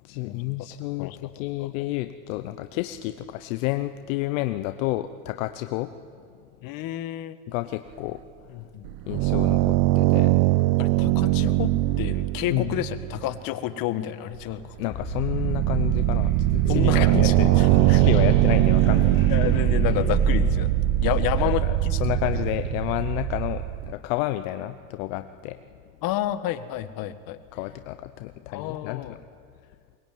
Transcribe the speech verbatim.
印象的で言うとなんか景色とか自然っていう面だと高千穂が結構印象残ってて、あれ高千穂って渓谷ですよね、うん、高千穂峡みたいな、あれ違うかなんかそんな感じかな。そんな感じで地理はやってないんで分かんない。いや全然なんかざっくりですよ。や山のそんな感じで山の中のなんか川みたいなとこがあって、ああはいはいはいはい、川っていうかなんか谷なんていうの